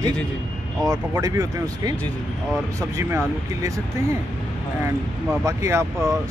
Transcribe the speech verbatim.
जी जी जी, और पकौड़े भी होते हैं उसके जी जी, और सब्जी में आलू की ले सकते हैं। एंड बाकी आप